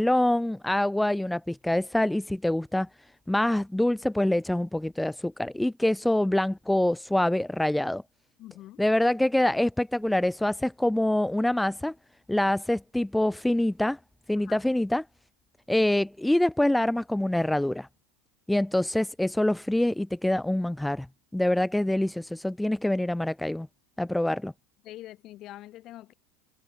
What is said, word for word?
limón, agua y una pizca de sal. Y si te gusta más dulce, pues le echas un poquito de azúcar. Y queso blanco suave rallado. Ujú. De verdad que queda espectacular. Eso haces como una masa, la haces tipo finita, finita, Ajá. finita, eh, y después la armas como una herradura. Y entonces eso lo fríes y te queda un manjar. De verdad que es delicioso. Eso tienes que venir a Maracaibo a probarlo. Sí, definitivamente tengo que